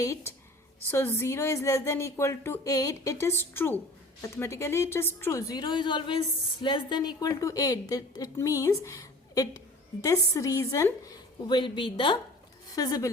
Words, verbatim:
eight. So zero is less than equal to eight. It is true. Mathematically it is true. zero is always less than equal to eight. That it means it this reason will be the feasible.